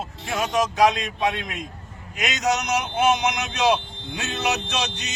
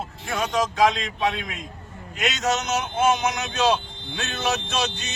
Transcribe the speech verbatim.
সিহঁতক গালি পাৰিমেই। এই ধৰণৰ অমানৱীয় নিৰ্লজ্জ যি